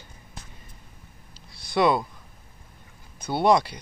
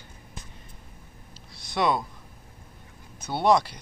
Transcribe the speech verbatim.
So, to lock it,